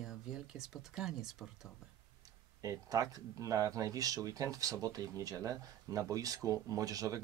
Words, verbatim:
Wielkie spotkanie sportowe. Tak, na, w najbliższy weekend, w sobotę i w niedzielę, na boisku młodzieżowego